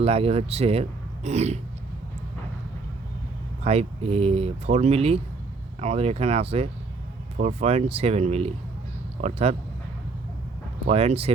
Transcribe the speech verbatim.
লাগে হচ্ছে five four মিলি, আমাদের এখানে আছে ফোর পয়েন্ট সেভেন মিলি, অর্থাৎ পয়েন্ট